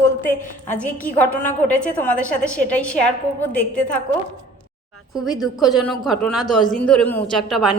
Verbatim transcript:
বলতে আজকে কি ঘটনা ঘটেছে তোমাদের সাথে সেটাই শেয়ার করব, দেখতে থাকো। খুবই দুঃখজনক ঘটনা। দশ দিন ধরে মৌচাকটা বানিয়ে